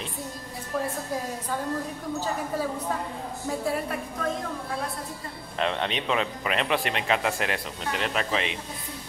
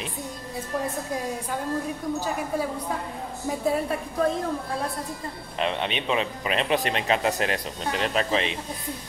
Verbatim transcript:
Sí, es por eso que sabe muy rico y mucha gente le gusta meter el taquito ahí o mojar la salsita. A, a mí, por, por ejemplo, sí me encanta hacer eso, meter el taco ahí. Sí.